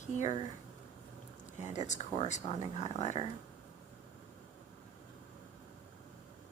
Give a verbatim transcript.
here and its corresponding highlighter.